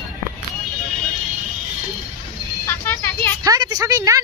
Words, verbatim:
Hah, kata Syafin,